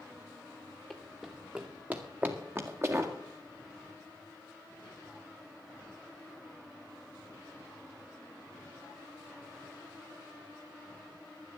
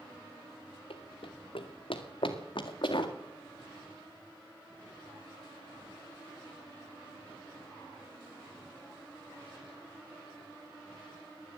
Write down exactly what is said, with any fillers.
(no speech)